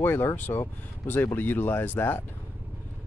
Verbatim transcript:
boiler, so was able to utilize that.